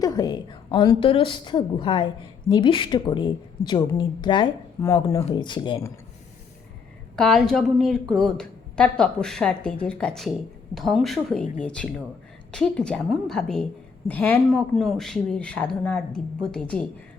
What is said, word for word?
হয়ে অন্তরস্থ গুহায় নিবিষ্ট করে যোগনিদ্রায় মগ্ন হয়েছিলেন। কালযবনের ক্রোধ তার তপস্যার তেজের কাছে ধ্বংস হয়ে গিয়েছিল, ঠিক যেমনভাবে ধ্যানমগ্ন শিবের সাধনার দিব্য তেজে